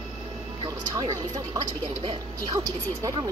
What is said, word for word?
Gold was tired and he felt he ought to be getting to bed. He hoped he could see his bedroom